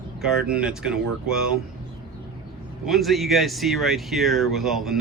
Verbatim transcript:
garden, it's going to work well. The ones that you guys see right here with all the